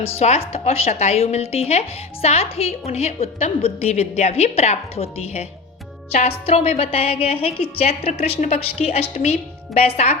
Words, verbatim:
स्वास्थ्य और शतायु मिलती है, साथ ही उन्हें उत्तम बुद्धि विद्या भी प्राप्त होती है। शास्त्रों में बताया गया है कि चैत्र कृष्ण पक्ष की अष्टमी, बैसाख